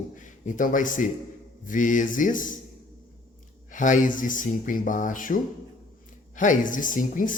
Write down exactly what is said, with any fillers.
Então, vai ser vezes raiz de cinco embaixo, raiz de cinco em cima.